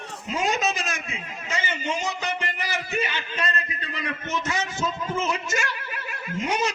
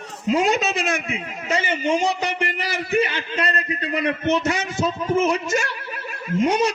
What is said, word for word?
মমতা ব্যানার্জি। তাহলে মমতা ব্যানার্জি আটকায় রেখেছে, মানে প্রধান শত্রু হচ্ছে মমতা।